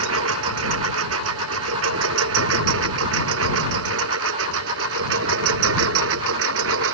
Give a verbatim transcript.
(no speech)